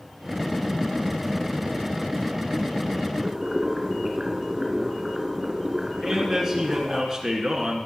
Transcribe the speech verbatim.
And as he had now stayed on,